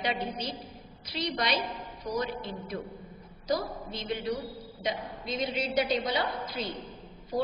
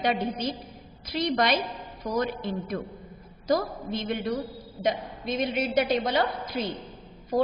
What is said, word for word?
the digit three by four into. So we will do the we will read the table of three.